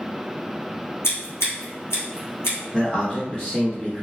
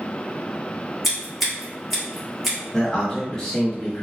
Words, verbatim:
The object was seen to be